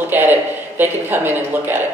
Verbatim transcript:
look at it, they can come in and look at it.